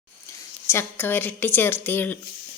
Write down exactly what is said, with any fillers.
ചക്ക വരട്ടി ചേർത്തി